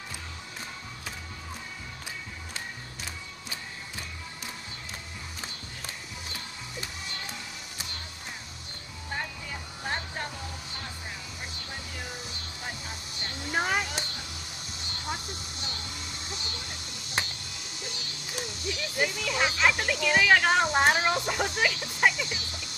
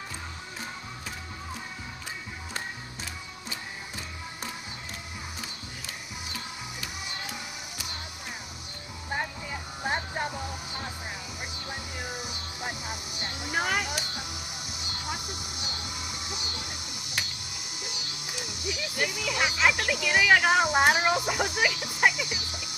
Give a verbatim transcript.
Did you see me? At the beginning, I got a lateral, so I was doing it second.